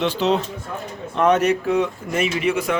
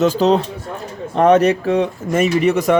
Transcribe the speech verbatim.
दोस्तों आज एक नई वीडियो के साथ